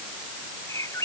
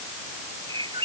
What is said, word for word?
(no speech)